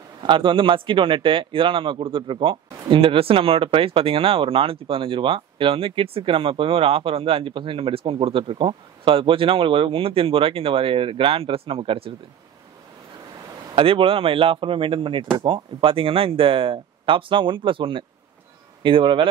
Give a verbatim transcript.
அடுத்து வந்து mosquito net இதெல்லாம் நம்ம கொடுத்துட்ருக்கோம். இந்த ட்ரெஸ் நம்மளோட ப்ரைஸ் பார்த்தீங்கன்னா ஒரு நானூற்றி பதினஞ்சு ரூபா. இதில் வந்து கிட்ஸுக்கு நம்ம எப்போதுமே ஒரு ஆஃபர் வந்து அஞ்சு பர்சன்ட் நம்ம டிஸ்கவுண்ட் கொடுத்துட்ருக்கோம். ஸோ அது போச்சுன்னா உங்களுக்கு ஒரு முந்நூற்றி எண்பது ரூபாய்க்கு இந்த கிராண்ட் ட்ரெஸ் நமக்கு கிடச்சிருது. அதே போல் நம்ம எல்லா ஆஃபருமே மெயின்டைன் பண்ணிகிட்டு இருக்கோம். இப்போ பார்த்தீங்கன்னா இந்த டாப்ஸ்லாம் ஒன் ப்ளஸ் ஒன்று இதோட விலை